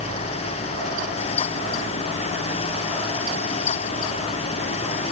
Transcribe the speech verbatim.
(no speech)